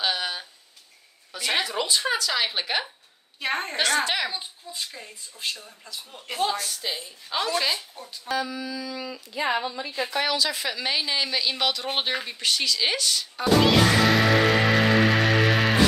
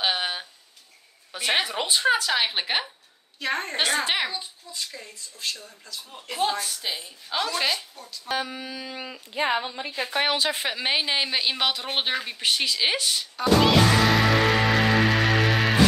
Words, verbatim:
Uh, wat zijn het? Rolschaatsen eigenlijk, hè? Ja, ja, dat is ja. de term. Quadskates officieel in plaats van quadskate. Oh, oké. Okay. Um, ja, want Marieke, kan je ons even meenemen in wat rollerderby precies is? Oh. Ja!